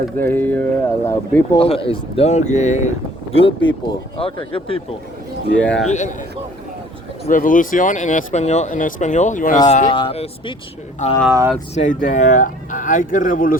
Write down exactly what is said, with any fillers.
Here, a lot of people is dirty, good people. Okay, good people. Yeah. Revolución en español. En español, you want to uh, speak a speech? Uh, say that hay que revolucionar.